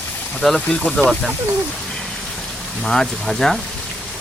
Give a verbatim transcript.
তাহলে ফিল করতে পারতেন। মাছ ভাজা